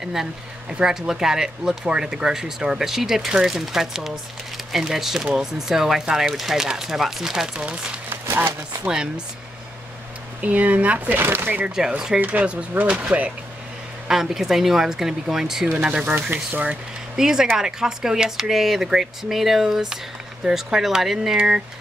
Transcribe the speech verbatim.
and then I forgot to look at it, look for it at the grocery store, but she dipped hers in pretzels and vegetables, and so I thought I would try that. So I bought some pretzels, uh, the Slims, and that's it for Trader Joe's. Trader Joe's was really quick um, because I knew I was going to be going to another grocery store. These I got at Costco yesterday, the grape tomatoes. There's quite a lot in there.